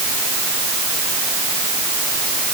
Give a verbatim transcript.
(no speech)